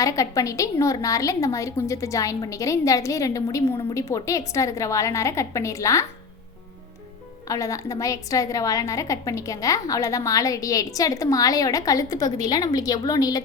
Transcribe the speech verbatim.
நாரை கட் பண்ணிவிட்டு இன்னொரு நாரில் இந்த மாதிரி குஞ்சத்தை ஜாயின் பண்ணிக்கிறேன். இந்த இடத்துலேயே ரெண்டு முடி மூணு முடி போட்டு எக்ஸ்ட்ரா இருக்கிற வாழை நாரை கட் பண்ணிடலாம். அவ்வளோதான், இந்த மாதிரி எக்ஸ்ட்ரா இருக்கிற வாழை நாரை கட் பண்ணிக்கோங்க. அவ்வளோதான், மாலை ரெடி ஆகிடுச்சு. அடுத்து மாலையோட கழுத்து பகுதியில் நம்மளுக்கு எவ்வளோ நீள